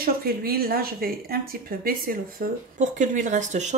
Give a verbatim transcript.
Chauffer l'huile, là je vais un petit peu baisser le feu pour que l'huile reste chaude.